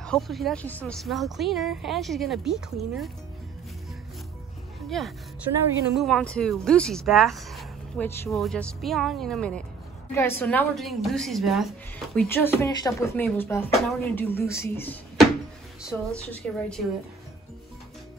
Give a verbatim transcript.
Hopefully now she's gonna smell cleaner and she's gonna be cleaner. Yeah, so now we're gonna move on to Lucy's bath, which will just be on in a minute. Guys, so now we're doing Lucy's bath. We just finished up with Mabel's bath. Now we're gonna do Lucy's. So let's just get right to it.